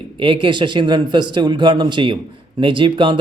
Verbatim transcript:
A K Saseendran fest ഉദ്ഘാടനം ചെയ്യും. നജീബ് കാന്ത്